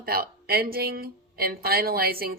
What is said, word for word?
about ending and finalizing